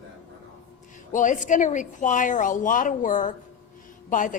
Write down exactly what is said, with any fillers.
Well, it's going to require a lot of work by the